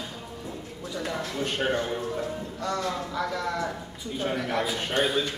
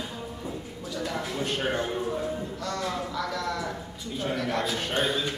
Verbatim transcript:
Which I got. What shirt I wear with that? Um, I got two turtlenecks.